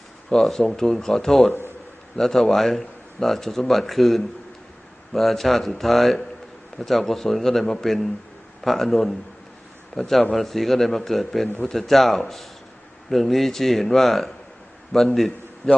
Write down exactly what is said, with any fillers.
ก็ทรงทูลขอโทษและถวายราชสมบัติคืนมาชาติสุดท้ายพระเจ้าโกศลก็ได้มาเป็นพระอานนท์พระเจ้าพรสีก็ได้มาเกิดเป็นพุทธเจ้าเรื่องนี้ชี้เห็นว่าบัณฑิตย่อ